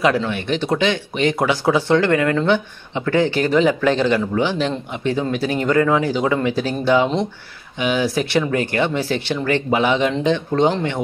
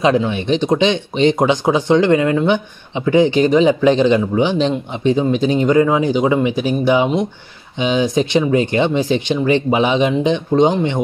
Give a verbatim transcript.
කඩනවා ඒක. එතකොට ඒ කොටස් කොටස් වලට වෙන වෙනම අපිට එක එක දේවල් ඇප්ලයි කරගන්න පුළුවන්. දැන් අපි හිතමු මෙතනින් ඉවර වෙනවානේ. එතකොට මෙතනින් දාමු සෙක්ෂන් බ්‍රේක් එක. මේ සෙක්ෂන් බ්‍රේක් බලා ගන්න පුළුවන් මේ